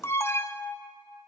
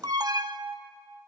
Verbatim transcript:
(no speech)